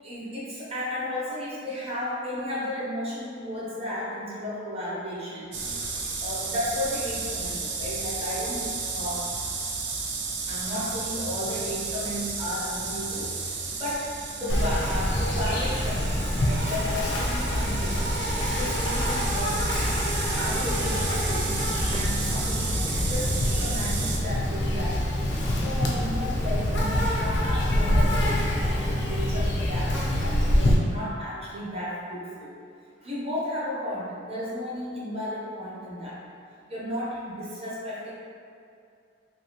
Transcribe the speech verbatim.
it- it's a- and also if they have any other emotion towards that instead of a validation, uh, that's what the hate comment is, right? Like I don't uh, I'm not saying all the hate comments are untrue, but the va- uh, the valid comments, right? When I see something which is really important and it is true, and somebody just take a message that way, that no, you like you don't have actually a resolution to it. It's a reaction that is not actually that fruitful. You both have a point. There is no any invalid point in that. You're not disrespecting